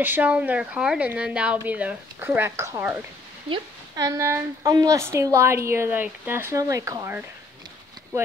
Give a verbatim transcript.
show them their card, and then that'll be the correct card. Yep. And then unless they lie to you, like, that's not my card.